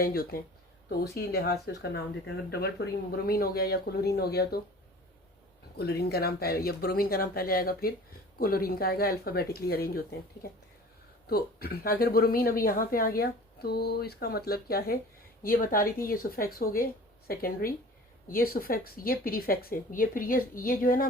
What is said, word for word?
Change होते हैं, तो उसी लिहाज से उसका नाम देते हैं। अगर डबल ब्रोमीन हो गया या क्लोरीन हो गया तो क्लोरीन का नाम पहले या ब्रोमीन का नाम पहले आएगा, फिर क्लोरीन का आएगा, अल्फ़ाबेटिकली अरेंज होते हैं, ठीक है। तो अगर ब्रोमीन अभी यहाँ पे आ गया तो इसका मतलब क्या है, ये बता रही थी ये सुफिक्स हो गए सेकेंडरी, ये सुफिक्स ये प्रीफिक्स है, ये फिर ये ये जो है ना